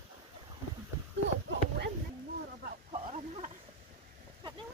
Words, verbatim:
Tuh, kok U M more about kok orang